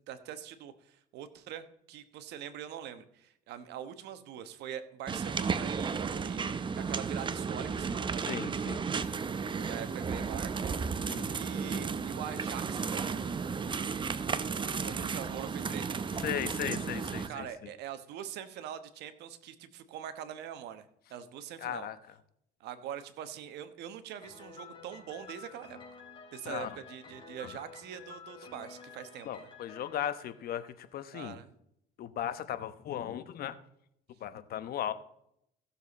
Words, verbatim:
até assistido outra que você lembra e eu não lembro. A, a últimas duas foi Barcelona, aquela virada histórica, assim, na época do Neymar, e, e o Ajax. Sei, sei, sei, sei. Cara, sei, sei. É, é as duas semifinais de Champions que tipo, ficou marcada na minha memória. É as duas semifinais. Caraca. Agora, tipo assim, eu, eu não tinha visto um jogo tão bom desde aquela época. Dessa ah. época de, de, de Ajax e do, do, do Barça, que faz tempo. Não, né? Foi jogar, assim. O pior é que, tipo assim, cara, o Barça tava voando, né? O Barça tá no alto.